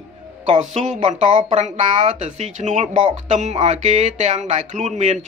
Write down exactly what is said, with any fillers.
có su bọn to prang đá từ si chnuol bọ tâm ở kia tang đại khuôn miền